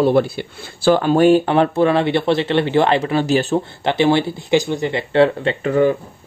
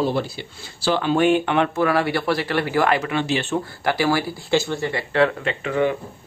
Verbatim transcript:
ল'ব দিছে সো মই আমাৰ পুৰণা ভিডিও প্ৰজেক্টৰ ভিডিও আই বাটনত দি আছো তাতে মই শিকাইছিলো যে ভেক্টৰ ভেক্টৰৰ